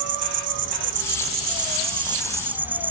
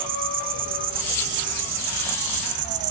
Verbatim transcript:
(no speech)